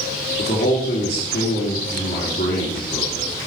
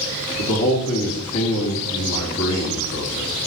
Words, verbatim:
The whole thing is tingling in my brain.